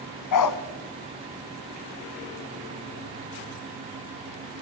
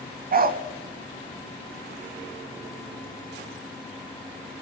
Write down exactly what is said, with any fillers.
(no speech)